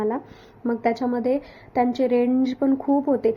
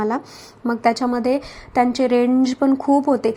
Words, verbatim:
मला. मग त्याच्यामध्ये त्यांचे रेंज पण खूप होते.